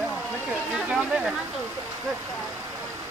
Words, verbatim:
Look at it, he's down there. Look.